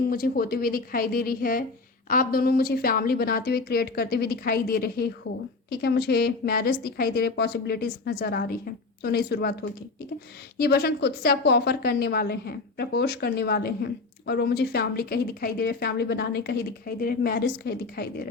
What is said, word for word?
मुझे होते हुए दिखाई दे रही है, आप दोनों मुझे फैमिली बनाते हुए क्रिएट करते हुए दिखाई दे रहे हो, ठीक है। मुझे मैरिज दिखाई दे रहे, पॉसिबिलिटीज़ नज़र आ रही है, तो नई शुरुआत होगी, ठीक है। ये पर्सन खुद से आपको ऑफर करने वाले हैं, प्रपोज करने वाले हैं, और वो मुझे फैमिली का ही दिखाई दे रहा है, फैमिली बनाने का ही दिखाई दे रहा है, मैरिज का ही दिखाई दे रहा है।